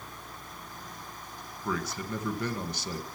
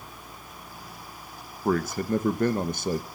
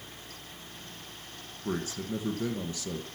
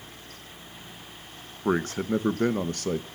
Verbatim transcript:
Briggs had never been on a site